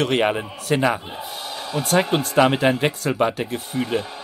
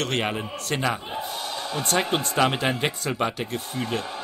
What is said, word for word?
surrealen Szenarios und zeigt uns damit ein Wechselbad der Gefühle